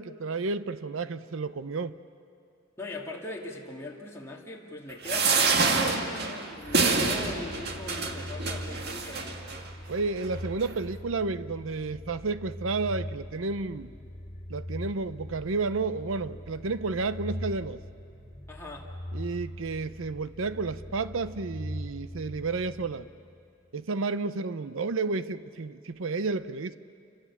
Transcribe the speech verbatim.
que traía el personaje, se lo comió. No, y aparte de que se comió el personaje, pues le queda... Oye, en la segunda película, güey, donde está secuestrada y que la tienen, la tienen boca arriba, ¿no? Bueno, que la tienen colgada con unas cadenas. Ajá. Y que se voltea con las patas y se libera ella sola. Esa madre no será un doble, güey, si, si, si fue ella lo que lo hizo.